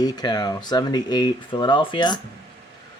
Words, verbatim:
Decal, seventy-eight Philadelphia.